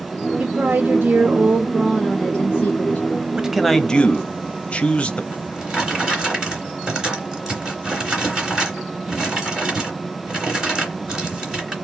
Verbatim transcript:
You could ride your dear old brawn on it and see it. What can I do? Choose the...